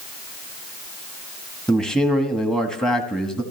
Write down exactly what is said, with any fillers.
the machinery in a large factory is the